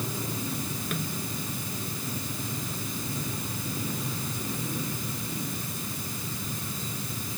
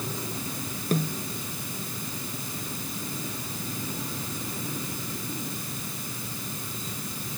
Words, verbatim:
(no speech)